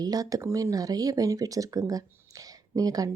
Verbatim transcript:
எல்லாத்துக்குமே நிறைய பெனிஃபிட்ஸ் இருக்குங்க. நீங்கள் கண்